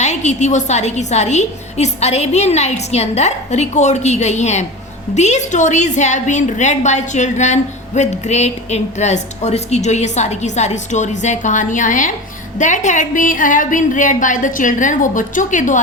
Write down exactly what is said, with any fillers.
की थी वो सारी की सारी इस अरेबियन नाइट्स के अंदर रिकॉर्ड की गई हैं। These stories have been read by children with great interest। और इसकी जो ये सारी की सारी स्टोरीज हैं, कहानियां हैं, that had been have been read by the children, वो बच्चों के द्वारा